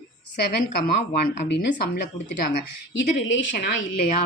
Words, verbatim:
Seven comma one அப்படின்னு சம்மில் கொடுத்துட்டாங்க. இது ரிலேஷனா இல்லையா